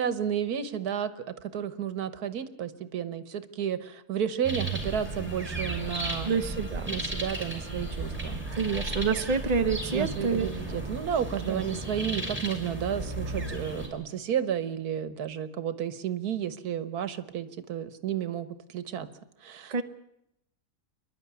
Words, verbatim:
Связанные вещи, да, к от которых нужно отходить постепенно и всё-таки в решениях опираться больше на На себя. на себя, да, на свои чувства. Конечно, на свои На свои приоритеты. приоритеты. Ну да, у каждого Да. они свои. И как можно, да, слушать, э, там соседа или даже кого-то из семьи, если ваши приоритеты с ними могут отличаться? Ко